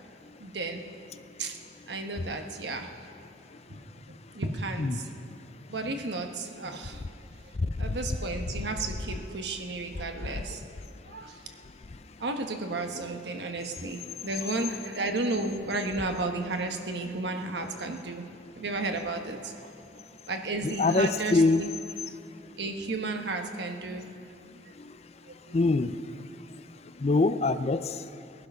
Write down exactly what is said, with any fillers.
then I know that, yeah, you can't. But if not, ah, at this point, you have to keep pushing it regardless. I want to talk about something honestly. There's one I don't know whether you know about the hardest thing a human heart can do. Have you ever heard about it? Like, it's The the hardest hardest thing thing, a human heart can do. hmm, no, I'm not.